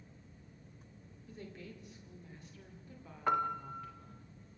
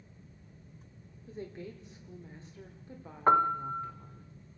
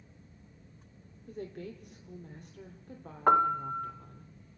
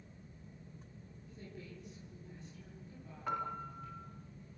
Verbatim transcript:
As a Bates schoolmaster, goodbye and welcome home.